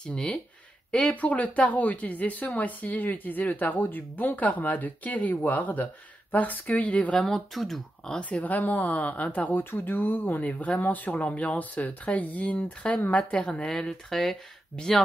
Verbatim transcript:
destinée. Et pour le tarot utilisé ce mois-ci, j'ai utilisé le tarot du Bon Karma de Kerry Ward parce qu'il est vraiment tout doux. Hein. C'est vraiment un, un tarot tout doux, on est vraiment sur l'ambiance très yin, très maternelle, très bien